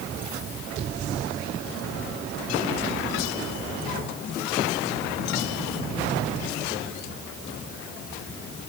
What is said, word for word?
(no speech)